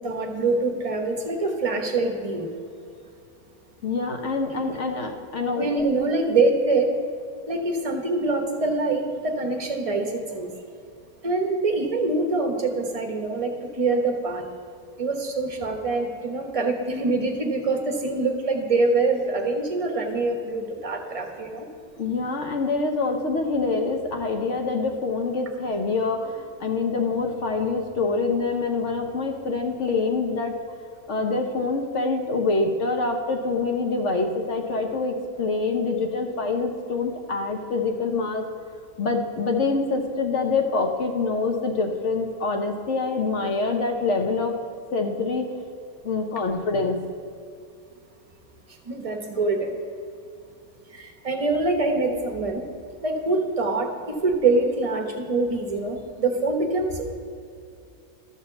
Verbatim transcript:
Thought Bluetooth travels like a flashlight beam. Yeah, and and and uh, and And you know, like they said, like if something blocks the light, the connection dies, it seems. And they even moved the object aside, you know, like to clear the path. He was so shocked and, you know, connected immediately because the scene looked like they were arranging a runway of Bluetooth aircraft, you know. Yeah, and there is also the hilarious idea that the phone gets heavier. I mean, the more file you store in them, and one of my friend claimed that uh, their phone felt weighter after too many devices. I try to explain digital files don't add physical mass, but but they insisted that their pocket knows the difference. Honestly, I admire that level of sensory mm, confidence. That's golden. And you know, like I met someone like who thought if you delete large movies, you know, the phone becomes